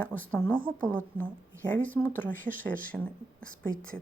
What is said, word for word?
Для основного полотна я візьму трохи ширші спиці,